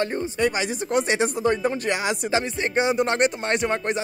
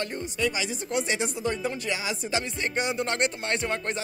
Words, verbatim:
Olha, ei, mas isso com certeza, tô doidão de ácido, tá me cegando, não aguento mais de uma coisa